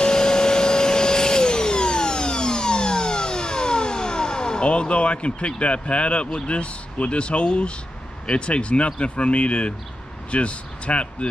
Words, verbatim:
Although I can pick that pad up with this with this hose, it takes nothing for me to just tap the